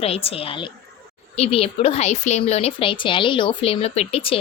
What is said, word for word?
Fry చేయాలి. ఇవి ఎప్పుడు హై ఫ్లేమ్లోనే ఫ్రై చేయాలి, లో ఫ్లేమ్లో పెట్టి చే